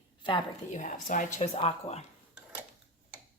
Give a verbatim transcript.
fabric that you have. So I chose aqua.